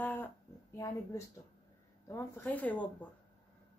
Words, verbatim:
يعني بلستر، تمام، فخايفه يوبر.